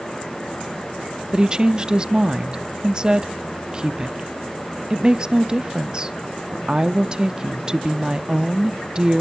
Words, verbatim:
But he changed his mind and said, "Keep it. It makes no difference. I will take you to be my own dear